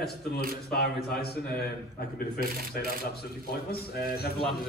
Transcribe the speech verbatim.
Tested the London Spa in with Tyson. Um, I could be the first one to say that was absolutely pointless. Uh, never landed